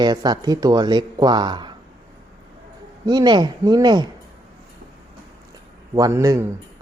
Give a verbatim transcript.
แต่สัตว์ที่ตัวเล็กกว่านี่แน่นี่แน่วันหนึ่ง